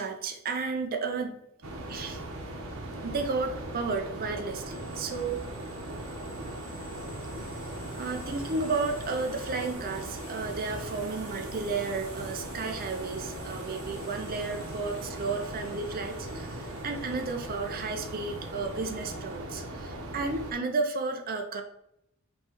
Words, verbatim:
such, and uh, they got powered wirelessly. So, uh, thinking about uh, the flying cars, uh, they are forming multi-layered uh, sky highways. Uh, maybe one layer for slower family flights, and another for high-speed uh, business routes, and another for uh, co-